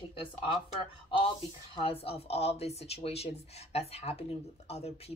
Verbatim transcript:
take this offer, all because of all these situations that's happening with other people.